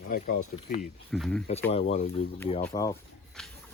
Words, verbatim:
high cost of feed. Mm-hmm. That's why I wanted to do the alfalfa.